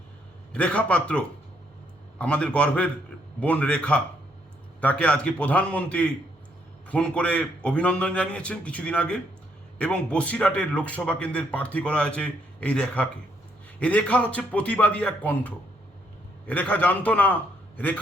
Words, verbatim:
রেখা পাত্র, আমাদের গর্ভের বোন রেখা, তাকে আজকে প্রধানমন্ত্রী ফোন করে অভিনন্দন জানিয়েছেন কিছুদিন আগে, এবং বসিরহাটের লোকসভা কেন্দ্রের প্রার্থী করা হয়েছে এই রেখাকে। এই রেখা হচ্ছে প্রতিবাদী এক কণ্ঠ। রেখা জানতো না রেখা